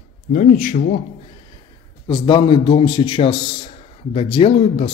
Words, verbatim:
Но ничего, сданный дом сейчас доделают,